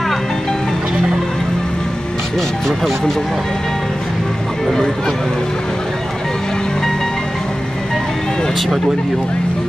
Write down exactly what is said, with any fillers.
只能拍五分钟吧，我们一个动画，哇，七百多 M B 哦。